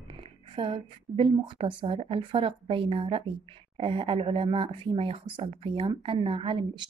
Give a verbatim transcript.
فبالمختصر الفرق بين رأي العلماء فيما يخص القيم أن عالم